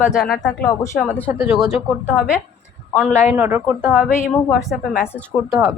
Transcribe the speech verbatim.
বা জানার থাকলে অবশ্যই আমাদের সাথে যোগাযোগ করতে হবে, অনলাইন অর্ডার করতে হবে, ইমো হোয়াটসঅ্যাপে মেসেজ করতে হবে।